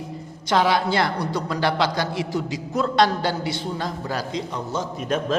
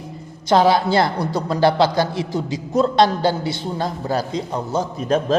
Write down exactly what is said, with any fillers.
caranya untuk mendapatkan itu di Quran dan di Sunnah, berarti Allah tidak